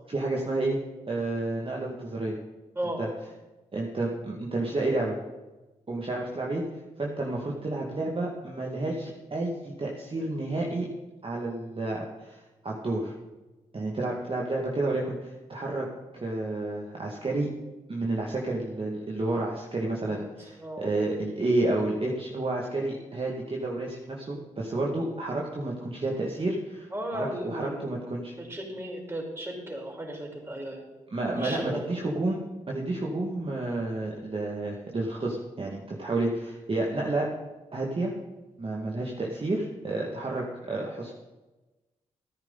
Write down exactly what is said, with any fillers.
في حاجه اسمها ايه، آه نقله انتظاريه. انت اه. انت انت مش لاقي لعبه ومش عارف تلعب ايه، فانت المفروض تلعب لعبه ملهاش اي تاثير نهائي على ال... على الدور. يعني تلعب تلعب لعبه كده، وليكن تحرك آه عسكري من العساكر ال- اللي ورا، عسكري مثلا اه. الاي او الاتش، هو عسكري هادي كده وراسي في نفسه، بس برضه حركته ما تكونش ليها تأثير. اه وحركته وحركته ما تكونش التشيك مي تشيك او حاجه زي كده، ايوه ايوه. ما, ما لا مش ما تديش هجوم، ما تديش هجوم آه، ل- للخصم. يعني انت بتحاول إيه؟ هي نقلة هادية، ما ملهاش تأثير، آه، تحرك آه، حصن.